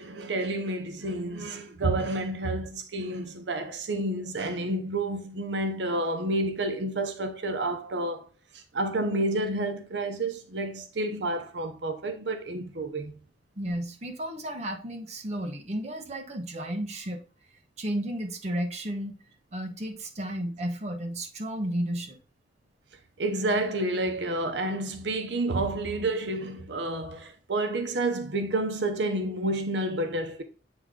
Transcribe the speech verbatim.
telemedicines, government health schemes, vaccines, and improvement uh, medical infrastructure after after major health crisis, like still far from perfect but improving. Yes, reforms are happening slowly. India is like a giant ship. Changing its direction uh, takes time, effort, and strong leadership. Exactly, like, uh, and speaking of leadership, uh, politics has become such an emotional battlefield.